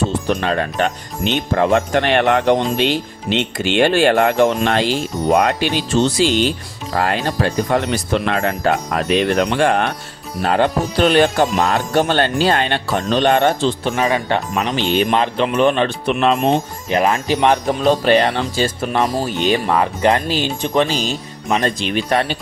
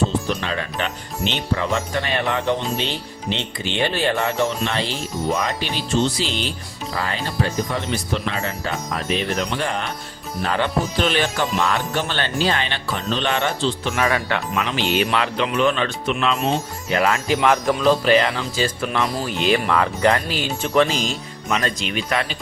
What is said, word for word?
చూస్తున్నాడంట. నీ ప్రవర్తన ఎలాగ ఉంది, నీ క్రియలు ఎలాగ ఉన్నాయి, వాటిని చూసి ఆయన ప్రతిఫలం ఇస్తున్నాడంట. అదే విధముగా నరపుత్రుల యొక్క మార్గములన్నీ ఆయన కన్నులారా చూస్తున్నాడంట. మనం ఏ మార్గంలో నడుస్తున్నాము, ఎలాంటి మార్గంలో ప్రయాణం చేస్తున్నాము, ఏ మార్గాన్ని ఎంచుకొని మన జీవితాన్ని